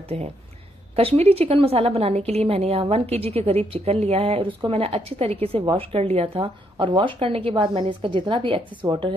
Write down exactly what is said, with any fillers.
हैं। कश्मीरी चिकन मसाला बनाने के लिए मैंने यहाँ वन केजी के करीब चिकन लिया है और उसको मैंने अच्छे तरीके से वॉश कर लिया था और वॉश करने के बाद मैंने इसका जितना भी एक्सेस वाटर है